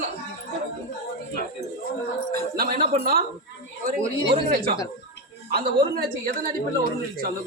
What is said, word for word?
நம்ம என்ன பண்ணோம்? ஒருங்கிணைச்சோம். அந்த ஒருங்கிணைச்சு எதன் அடிப்படையில் ஒருங்கிணைச்சோம்?